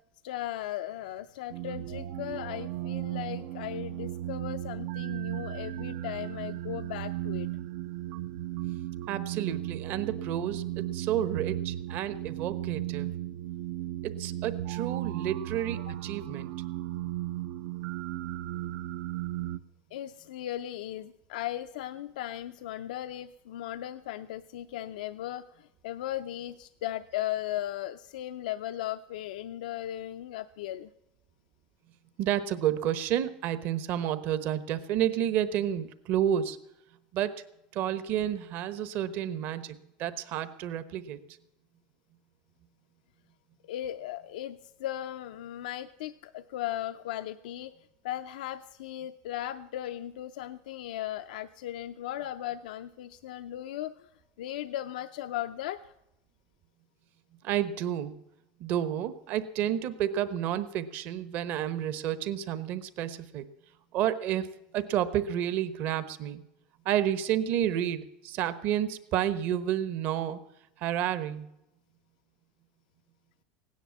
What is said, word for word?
Sta- uh, strategic. uh, I feel like I discover something new every time I go back to it. Absolutely. And the prose, it's so rich and evocative. It's a true literary achievement. It really is. I sometimes wonder if modern fantasy can ever ever reach that uh, same level of enduring appeal. That's a good question. I think some authors are definitely getting close, but Tolkien has a certain magic that's hard to replicate. I- It's the mythic qua- quality. Perhaps he trapped into something uh, accident. What about non-fictional? Do you read much about that? I do, though I tend to pick up non-fiction when I am researching something specific or if a topic really grabs me. I recently read Sapiens by Yuval Noah Harari.